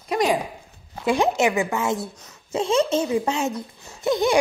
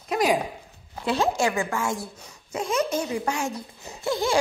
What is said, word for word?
Come here. Say hey, everybody. Say hey, everybody. Say hey.